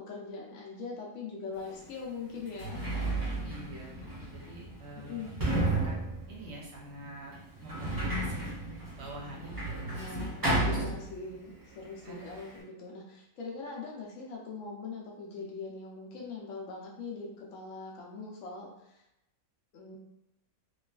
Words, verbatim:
Pekerjaan aja tapi juga life skill mungkin ya? Iya gitu jadi, eee, Mhm. sangat ini ya, sangat memotivasi bawahannya juga lebih Nah, semangat. bener sih, seru sih Kan kalau kayak gitu. Nah, kira-kira ada nggak sih satu momen atau kejadian yang mungkin nempel banget nih di kepala kamu soal, mmm